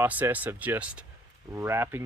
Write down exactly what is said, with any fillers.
process of just wrapping